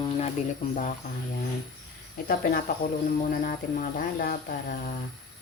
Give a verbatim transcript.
yung nabili kong baka. Yan. Ito, pinapakulo muna natin mga lala para